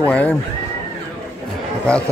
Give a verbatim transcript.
Wayne, about that.